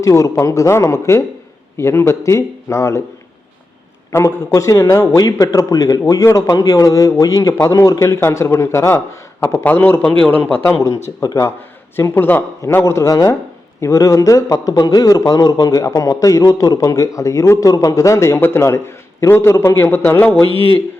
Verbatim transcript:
இருபத்தி ஒரு பங்கு தான் நமக்கு எண்பத்தி நாலு. நமக்கு கொஸ்டின் என்ன, ஒய் பெற்ற புள்ளிகள், ஒய்யோட பங்கு எவ்வளவு, ஒய் இங்கே பதினோரு கேள்விக்கு ஆன்சர் பண்ணியிருக்காரா, அப்போ பதினோரு பங்கு எவ்வளோன்னு பார்த்தா முடிஞ்சிச்சு. ஓகேவா, சிம்பிள் தான். என்ன கொடுத்துருக்காங்க, இவர் வந்து பத்து பங்கு, இவர் பதினோரு பங்கு, அப்போ மொத்தம் இருபத்தோரு பங்கு. அந்த இருபத்தோரு பங்கு தான் இந்த எண்பத்தி நாலு. இருபத்தோரு பங்கு எண்பத்தி நாலுனா ஒய்